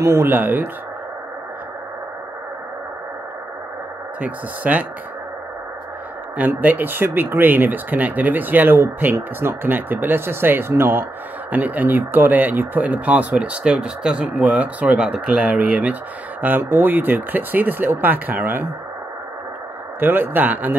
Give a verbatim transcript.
More load. Takes a sec. And they, it should be green if it's connected. If it's yellow or pink, it's not connected. But let's just say it's not, and it, and you've got it, and you've put in the password, it still just doesn't work. Sorry about the glary image. Um, all you do, click, see this little back arrow? Go like that, and then